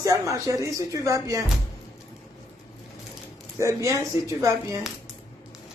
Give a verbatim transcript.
Ma chérie, si tu vas bien. C'est bien si tu vas bien.